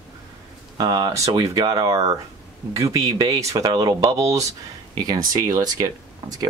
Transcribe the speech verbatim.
Uh, so we've got our goopy base with our little bubbles. You can see, let's get let's get